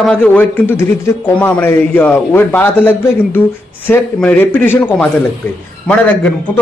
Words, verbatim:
আপনাকে ওয়েট কিন্তু ধীরে ধীরে কমা মানে ওয়েট বাড়াতে লাগবে, কিন্তু সেট মানে রেপিটেশন কমাতে লাগবে। মনে রাখবেন